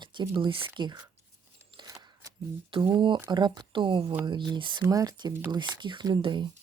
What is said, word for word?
смерті близьких, до раптової смерті близьких людей.